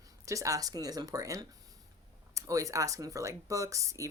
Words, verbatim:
just asking is important. Always asking for, like, books, even